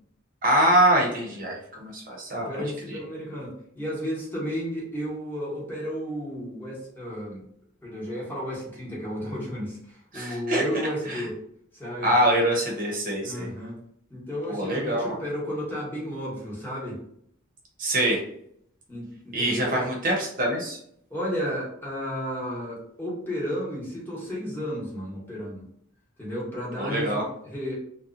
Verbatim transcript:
Ah, entendi. Aí fica mais fácil. Ah, Opera no pode sistema crer. americano. E às vezes também eu uh, opero o S, uh, perdão, já ia falar o S trinta, que é o Dow Jones. O Euro U S D, sabe? Ah, o Euro S D, sei, sei. Aham. Então eu Pô, geralmente legal. opero quando tá bem óbvio, sabe? Sei. En- E já Entendeu? faz muito tempo que você tá nisso? Olha, ah, operando em si, tô seis anos, mano, operando. Entendeu? Para Pô, dar resu- legal. re-